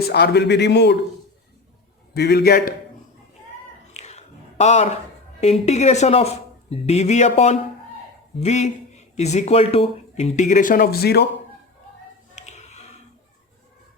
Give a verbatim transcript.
R will be removed. We will get R integration of dv upon v is equal to integration of zero.